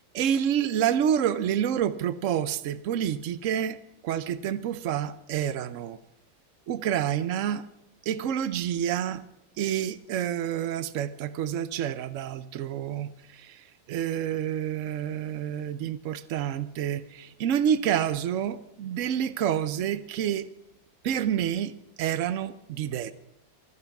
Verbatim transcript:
E il- la loro- le loro proposte politiche qualche tempo fa erano Ucraina, ecologia e eh, aspetta, cosa c'era d'altro eh, di importante? In ogni caso, delle cose che per me erano di detto.